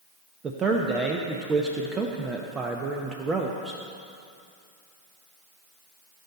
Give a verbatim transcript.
The third day, he twisted coconut fiber into ropes.